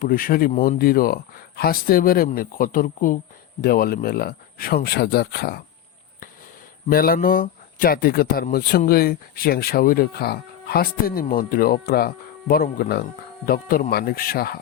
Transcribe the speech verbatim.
পুরেশ্বরী মন্দিরও হাসতে এবার এমনি কতরকুক দেওয়ালে মেলা সংসার জাখা মেলানো জাতি কথার মুসঙ্গই চেংসাউই রেখা হাসতেনি মন্ত্রী অক্রা বরম গোনাं ডক্টর মানিক সাহা।